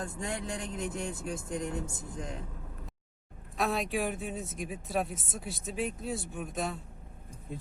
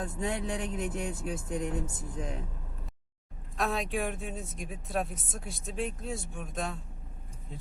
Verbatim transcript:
Nerelere gideceğiz gösterelim size. Aha gördüğünüz gibi trafik sıkıştı, bekliyoruz burada.